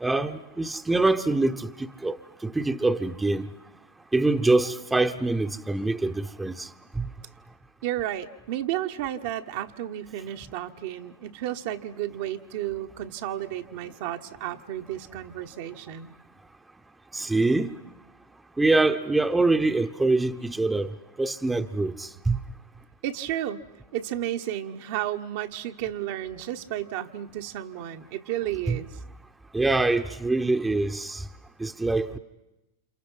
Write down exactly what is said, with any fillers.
Uh, it's never too late to pick up to pick it up again. Even just five minutes can make a difference. You're right. Maybe I'll try that after we finish talking. It feels like a good way to consolidate my thoughts after this conversation. See, we are we are already encouraging each other personal growth. It's true. It's amazing how much you can learn just by talking to someone. It really is. Yeah, it really is. It's like